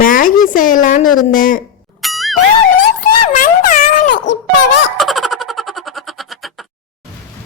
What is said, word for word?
Maggi செய்யலான்னு இருந்தேன்.